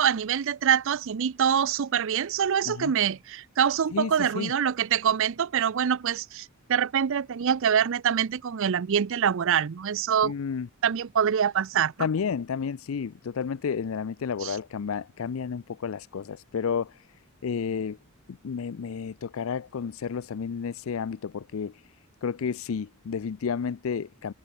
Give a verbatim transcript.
a nivel de trato hacia mí todo súper bien, solo eso que Ujú. me causa un Sí, poco sí, de sí. ruido, lo que te comento, pero bueno, pues de repente tenía que ver netamente con el ambiente laboral, ¿no? Eso Mm, también podría pasar, ¿no? también, también, sí, totalmente en el ambiente laboral camba- cambian un poco las cosas, pero eh, me, me tocará conocerlos también en ese ámbito, porque creo que sí, definitivamente